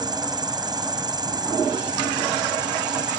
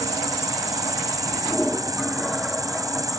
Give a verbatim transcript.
(no speech)